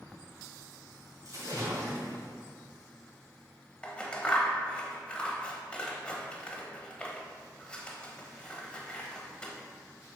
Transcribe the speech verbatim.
(no speech)